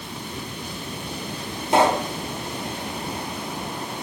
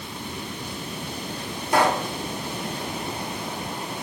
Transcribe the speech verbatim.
(no speech)